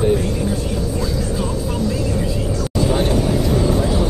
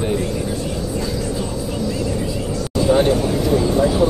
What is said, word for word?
Daniel,